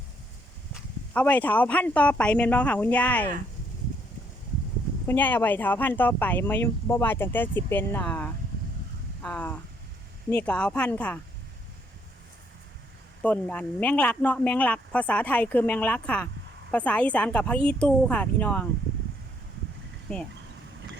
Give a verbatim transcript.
เอาไว้เถาพันต่อไปแม่นบ่ค่ะคุณยายคุณยายเอาไว้เถาพันต่อไปไม่บ่ว่าจังแต่สิเป็นอ่าอ่านี่ก็เอาพันค่ะต้นอันแมงลักเนาะแมงลักภาษาไทยคือแมงลักค่ะภาษาอีสานกับผักอีตูค่ะพี่น้องเนี่ย